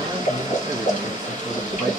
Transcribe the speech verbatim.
(no speech)